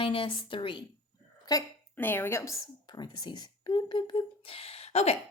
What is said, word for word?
minus three. Okay, there we go. Oops, parentheses. Boop, boop, boop. Okay,